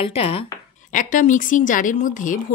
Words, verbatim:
চালটা একটা মিক্সিং জারের মধ্যে